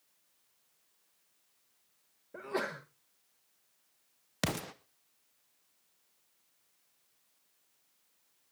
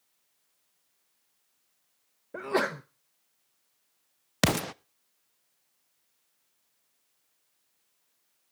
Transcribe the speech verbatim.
(no speech)